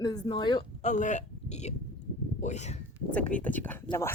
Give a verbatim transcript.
Не знаю, але... Ой, це квіточка для вас.